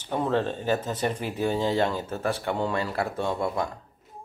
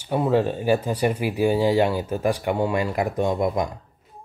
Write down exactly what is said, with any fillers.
Kamu udah lihat hasil videonya yang itu, tas kamu main kartu apa Pak?